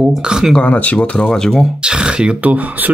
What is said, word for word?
큰 거 하나 집어 들어가지고 차 이것도 술